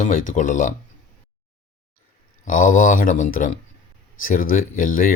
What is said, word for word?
வைத்துக் கொள்ளலாம். ஆவாகன மந்திரம். சிறிது எல்லை